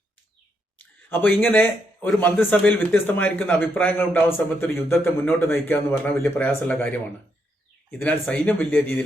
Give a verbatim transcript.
അപ്പോൾ ഇങ്ങനെ ഒരു മന്ത്രിസഭയിൽ വ്യത്യസ്തമായിരിക്കുന്ന അഭിപ്രായങ്ങൾ ഉണ്ടാവുന്ന സമയത്ത് ഒരു യുദ്ധത്തെ മുന്നോട്ട് നയിക്കുക എന്ന് പറഞ്ഞാൽ വലിയ പ്രയാസമുള്ള കാര്യമാണ്. ഇതിനാൽ സൈന്യം വലിയ രീതിയിൽ